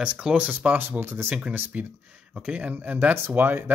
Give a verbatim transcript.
as close as possible to the synchronous speed. Okay, and and that's why